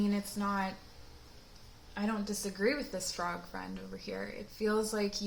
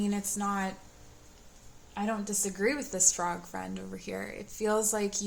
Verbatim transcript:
I mean, it's not, I don't disagree with this frog friend over here. It feels like